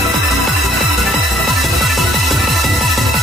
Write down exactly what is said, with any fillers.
(no speech)